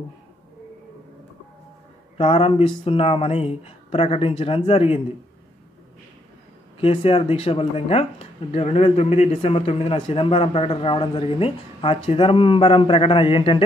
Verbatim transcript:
ప్రారంభిస్తున్నామని ప్రకటించడం జరిగింది. కేసీఆర్ దీక్ష ఫలితంగా రెండు వేల తొమ్మిది డిసెంబర్ తొమ్మిదిన చిదంబరం ప్రకటన రావడం జరిగింది. ఆ చిదంబరం ప్రకటన ఏంటంటే